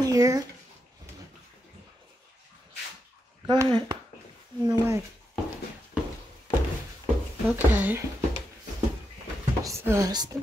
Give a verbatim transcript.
Here. Go ahead. In the way. Okay. So that's the